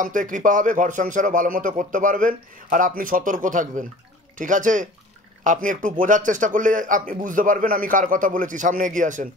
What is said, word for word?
থেকে কৃপা হবে, ঘর সংসারও ভালো মতো করতে পারবেন। আর আপনি সতর্ক থাকবেন, ঠিক আছে? আপনি একটু বোঝার চেষ্টা করলে আপনি বুঝতে পারবেন আমি কার কথা বলেছি। সামনে এগিয়ে আসেন।